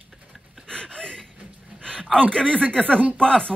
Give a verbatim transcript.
Aunque dicen que ese es un paso.